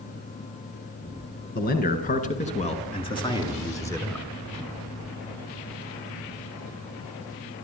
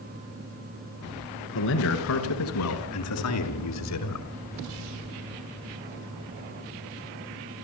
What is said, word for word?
The lender parts with his wealth and society uses it up.